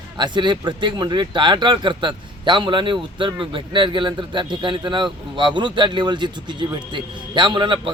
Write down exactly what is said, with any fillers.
असेल हे प्रत्येक मंडळी टाळाटाळ करतात. त्या मुलांनी उत्तर भेटण्यात गेल्यानंतर त्या ठिकाणी त्यांना वागणूक त्या लेवलची चुकीची भेटते. त्या मुलांना